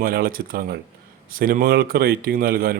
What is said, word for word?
മലയാള ചിത്രങ്ങൾ സിനിമകൾക്ക് റേറ്റിംഗ് നൽകാനും